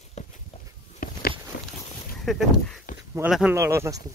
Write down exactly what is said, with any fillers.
मला पण लावला असतो.